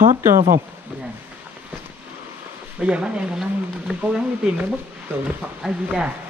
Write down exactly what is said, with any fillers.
hết cho phòng. Dạ. Bây giờ mấy anh em còn đang cố gắng đi tìm cái bức tượng Phật A Di Đà.